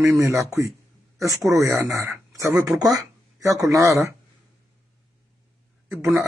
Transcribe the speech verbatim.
Mimi la kui. Escoro ya nara. Vous savez pourquoi? Ya ko nara. Ibuna